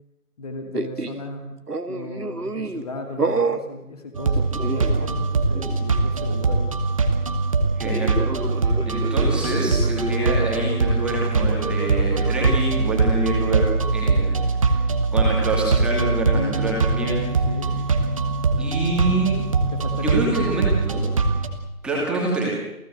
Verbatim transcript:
delle, delle e, zone più isolate, queste cose entonces tendría ahí un lugar como el de trekking, igual tendría lugar eh, bueno, mercado social, lugar más natural también. Y yo creo que claro que me gustaría